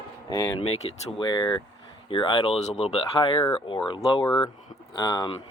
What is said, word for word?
and make it to where your idle is a little bit higher or lower. Um,